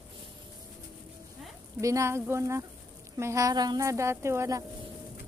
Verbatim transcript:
Binago na. May harang na, dati wala.